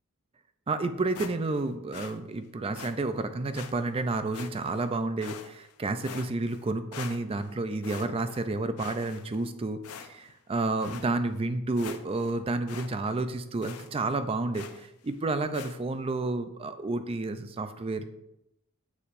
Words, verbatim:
ఆ! ఇప్పుడైతే నేను ఆహ్, ఇప్పుడు అస అంటే ఒక రకంగా చెప్పాలంటే నా రోజులు చాలా బాగుండేవి. క్యాసెట్‌లు, సీడీలు కొనుక్కొని దాంట్లో ఇది ఎవరు రాసారు, ఎవరు పాడారని చూస్తూ ఆహ్, దాన్ని వింటూ ఆహ్, దాని గురించి ఆలోచిస్తూ అది చాలా బాగుండేది. ఇప్పుడు అలా కాదు ఫోన్‌లో ఆహ్, ఓటీ సాఫ్ట్‌వేర్